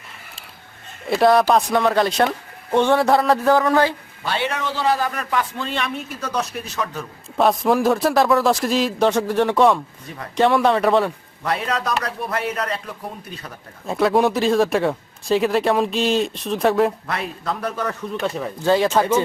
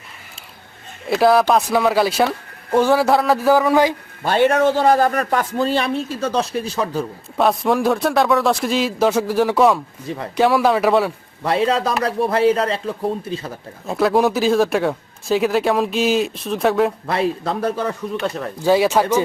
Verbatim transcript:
এটা পাঁচ number collection. ওজনের ধারণা দিতে পারবেন ভাই? ভাই এটার ওজন আজ আপনার পাঁচ মনি, আমি কিন্তু দশ কেজি শর্ট ধরবো। পাঁচ মনি ধরছেন, তারপরে দশ কেজি দর্শকদের জন্য কম। জি ভাই। কেমন দাম এটা বলেন? ভাই এটার দাম রাখবো ভাই এটার এক লক্ষ উনত্রিশ হাজার টাকা। এক লাখ উনত্রিশ হাজার টাকা। সেই ক্ষেত্রে কেমন কি সুযোগ থাকবে? ভাই দাম দর করার সুযোগ আছে ভাই, জায়গা থাকবে।